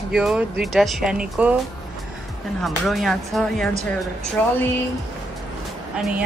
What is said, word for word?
यो दुईटा सानीको देन हाम्रो यहाँ छ यहाँ छ एउटा ट्रली अनि